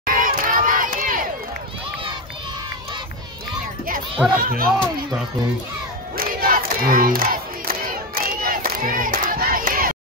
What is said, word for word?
First and ten, Broncos. Three, seven.